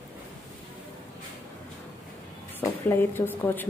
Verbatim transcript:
so flare చూసుకోవచ్చు